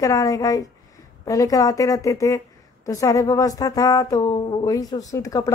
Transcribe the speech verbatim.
करा रहे गाइस, पहले कराते रहते थे तो सारे व्यवस्था था, तो वही सूट कपड़ा